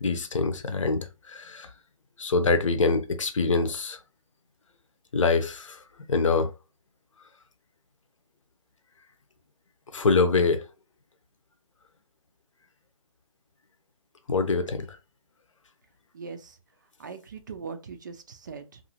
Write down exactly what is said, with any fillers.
these things, and so that we can experience life in a fuller way. What do you think? Yes, I agree to what you just said.